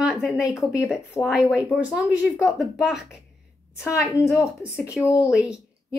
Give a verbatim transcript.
then they could be a bit flyweight, but as long as you've got the back tightened up securely,